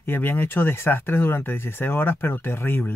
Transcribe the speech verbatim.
y habían hecho desastres durante dieciséis horas, pero terrible.